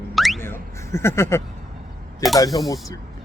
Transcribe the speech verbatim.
맞네요. 계단 혐오증.